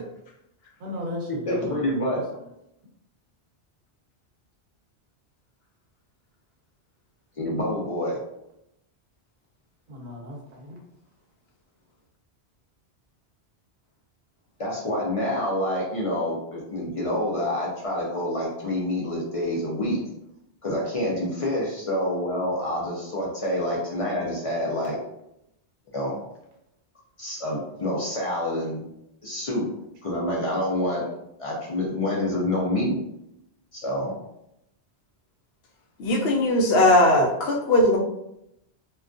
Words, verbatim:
I know that shit. That's pretty much. You bubble boy. Oh, no, that's That's why now, like, you know, as we get older, I try to go like three meatless days a week because I can't do fish. So, well, I'll just saute. Like tonight, I just had like, you know, some, you know, salad and soup because I'm like, I don't want. I when is there no meat? So you can use uh, cook with